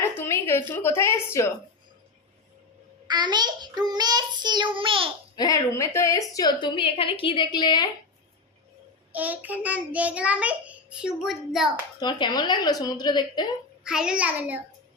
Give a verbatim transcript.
আরে তুমি তুমি কোথায় এসছো? আমি রুমে এসেছি। রুমে? হ্যাঁ রুমে তো এসছো। তুমি এখানে কি দেখলে? এখানে দেখলাম সমুদ্র। তোমার কেমন লাগলো সমুদ্র দেখতে? ভালো লাগলো।